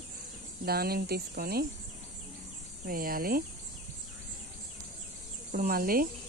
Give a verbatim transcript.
దానిని తీసుకొని వేయాలి. ఇప్పుడు మళ్ళీ